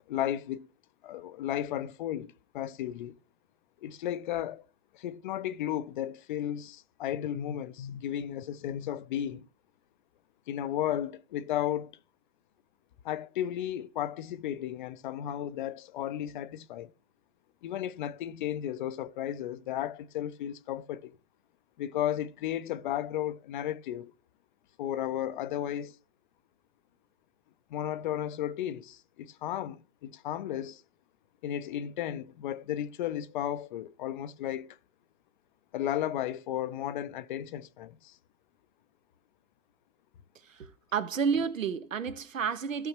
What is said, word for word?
life with uh, life unfold passively. It's like a hypnotic loop that fills idle moments, giving us a sense of being in a world without actively participating, and somehow that's oddly satisfying. Even if nothing changes or surprises, the act itself feels comforting because it creates a background narrative for our otherwise monotonous routines. It's harm, it's harmless in its intent, but the ritual is powerful, almost like a lullaby for modern attention spans. Absolutely, and it's fascinating